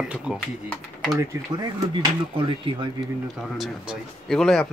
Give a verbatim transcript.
পার্থক্য। জি জি, কোয়ালিটির করে এগুলো বিভিন্ন কোয়ালিটি হয়, বিভিন্ন ধরনের হয়, এগুলোই